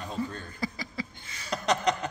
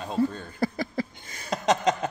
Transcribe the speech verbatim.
my whole career.